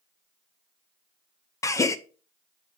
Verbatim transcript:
(no speech)